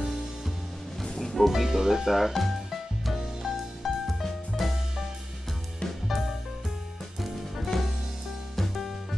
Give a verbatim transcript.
un poquito de sal,